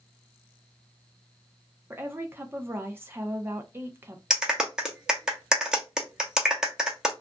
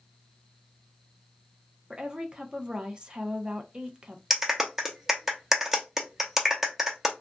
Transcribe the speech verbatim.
For every cup of rice, have about eight cups